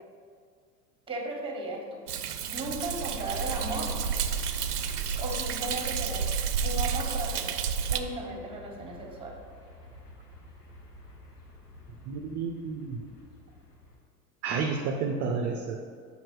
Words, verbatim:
¿Qué preferías tú? ¿Nunca encontrar el amor o simplemente tener un amor para tener únicamente relaciones sexuales? Ay, está tentador eso.